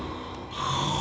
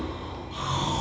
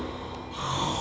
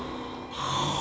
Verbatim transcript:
(no speech)